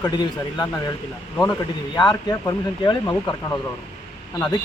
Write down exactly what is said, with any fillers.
ಕಟ್ಟಿದ್ದೀವಿ sir, ಇಲ್ಲ ಅಂತ ನಾವು ಹೇಳ್ತಿಲ್ಲ. ಲೋನು ಕಟ್ಟಿದ್ದೀವಿ. ಯಾರಿಗೆ ಪರ್ಮಿಷನ್ ಕೇಳಿ ಮಗು ಕರ್ಕೊಂಡು ಹೋದ್ರು ಅವರು. ನಾನು ಅದಕ್ಕೆ